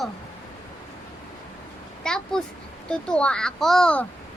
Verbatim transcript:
Tapos, tutuwa ako.